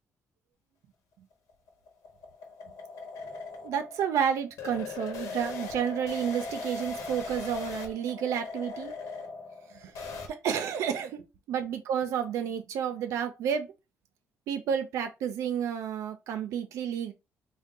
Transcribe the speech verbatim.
That's a valid concern. Ge- Generally, investigations focus on uh, illegal activity, but because of the nature of the dark web, people practicing uh, completely